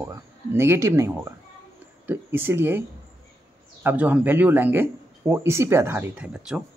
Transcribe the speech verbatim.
होगा, नेगेटिव नहीं होगा। तो इसीलिए अब जो हम वैल्यू लेंगे वो इसी पे आधारित है बच्चों।